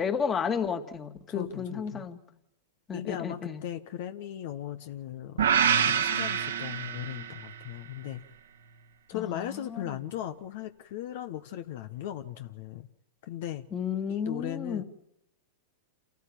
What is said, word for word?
앨범을 아는 것 같아요. 저도 그분 저도 항상. 예, 이게 예, 예, 아마 예. 그때 그래미 어워즈 수상했었던 노래였던 것 같아요. 근데 저는 마이너스도 별로 아, 안 좋아하고 사실 그런 목소리 별로 안 좋아하거든요, 저는. 근데 이 노래는 음,